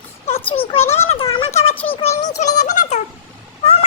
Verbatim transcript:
ছুরি করে নেবে না তো? আমাকে আবার ছুরি করে নিয়ে চলে যাবে না তো? ও